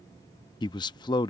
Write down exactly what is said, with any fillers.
He was floating